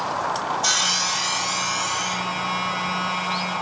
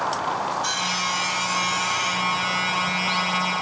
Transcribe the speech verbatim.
(no speech)